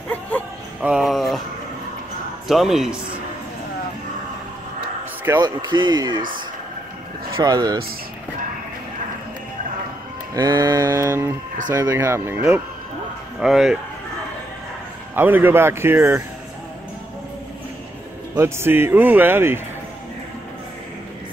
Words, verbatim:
Uh, dummies. Skeleton keys. Let's try this. And is anything happening? Nope. Alright. I'm gonna go back here. Let's see. Ooh, Addie.